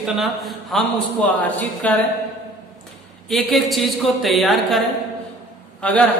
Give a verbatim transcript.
कितना हम उसको अर्जित करें, एक एक चीज को तैयार करें। अगर